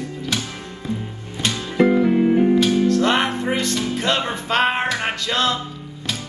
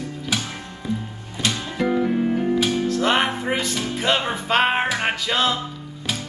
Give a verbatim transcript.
So I threw some cover fire and I jumped